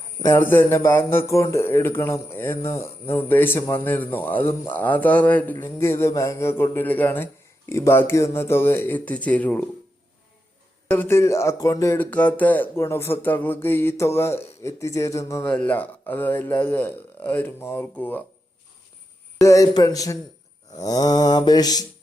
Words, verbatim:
നേരത്തെ തന്നെ bank account എടുക്കണം എന്ന് നിർദ്ദേശം വന്നിരുന്നു. അതും ആധാറായിട്ട് ലിങ്ക് ചെയ്ത ബാങ്ക് അക്കൗണ്ടിലേക്കാണ് ഈ ബാക്കി വന്ന തുക എത്തിച്ചേരുള്ളൂ. ഇത്തരത്തിൽ അക്കൗണ്ട് എടുക്കാത്ത ഗുണഭോക്താക്കൾക്ക് ഈ തുക എത്തിച്ചേരുന്നതല്ല. അത് എല്ലാവരും ഓർക്കുക. പെൻഷൻ അപേക്ഷ